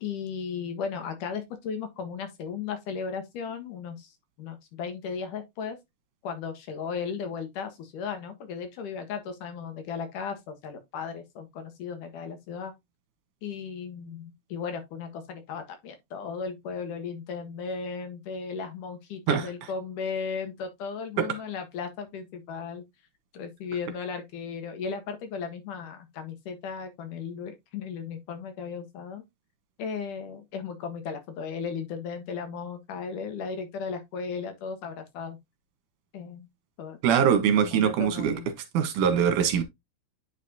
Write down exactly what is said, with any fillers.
Y bueno, acá después tuvimos como una segunda celebración, unos, unos veinte días después, cuando llegó él de vuelta a su ciudad, ¿no? Porque de hecho vive acá, todos sabemos dónde queda la casa, o sea, los padres son conocidos de acá de la ciudad. Y, y bueno, fue una cosa que estaba también todo el pueblo, el intendente, las monjitas del convento, todo el mundo en la plaza principal recibiendo al arquero. Y él aparte con la misma camiseta, con el, con el uniforme que había usado. Eh, es muy cómica la foto de él, el intendente, la monja, él, la directora de la escuela, todos abrazados. Eh, todo, Claro, me imagino cómo se, muy... lo han de recibir